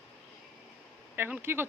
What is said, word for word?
এখন কি